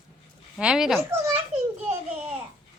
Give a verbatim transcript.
હે વિરમ